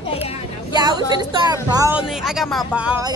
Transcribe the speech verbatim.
Yeah, we finna start balling. I got my ball.